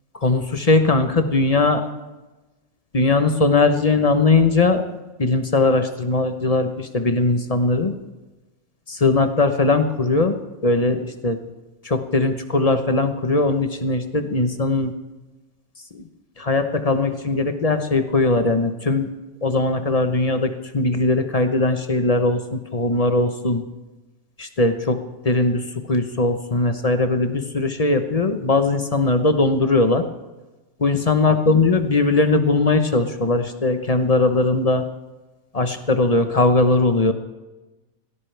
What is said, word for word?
Konusu şey kanka, dünya dünyanın sona ereceğini anlayınca bilimsel araştırmacılar, işte bilim insanları sığınaklar falan kuruyor. Böyle işte çok derin çukurlar falan kuruyor. Onun içine işte insanın hayatta kalmak için gerekli her şeyi koyuyorlar. Yani tüm o zamana kadar dünyadaki tüm bilgileri kaydeden şeyler olsun, tohumlar olsun, işte çok derin bir su kuyusu olsun vesaire, böyle bir sürü şey yapıyor. Bazı insanları da donduruyorlar. Bu insanlar donuyor, birbirlerini bulmaya çalışıyorlar. İşte kendi aralarında aşklar oluyor, kavgalar oluyor.